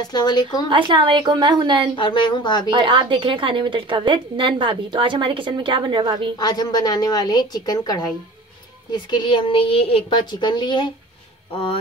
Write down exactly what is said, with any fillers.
अस्सलाम वालेकुम। अस्सलाम वालेकुम। मैं हूं नन और मैं हूं भाभी और आप देख रहे हैं खाने में तड़का विद नन भाभी। तो आज हमारे किचन में क्या बन रहा है भाभी? आज हम बनाने वाले हैं चिकन कढ़ाई। इसके लिए हमने ये एक पाव चिकन ली है और